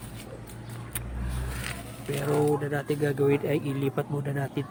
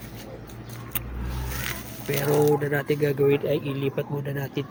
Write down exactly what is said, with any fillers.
Pero una natin gagawin ay ilipat muna natin